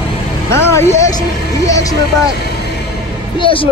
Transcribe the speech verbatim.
Nah, he actually, he actually about, he actually